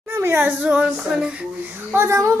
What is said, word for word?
نمیاد ظلم کنه. آدما